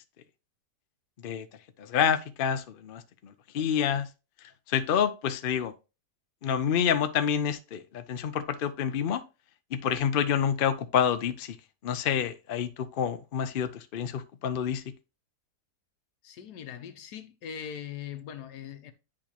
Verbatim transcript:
este, de tarjetas gráficas o de nuevas tecnologías. Sobre todo, pues te digo, no, a mí me llamó también este, la atención por parte de OpenVIMO y, por ejemplo, yo nunca he ocupado DeepSeek. No sé, ahí tú, ¿cómo, cómo ha sido tu experiencia ocupando DeepSeek? Sí, mira, DeepSeek, eh, bueno, eh,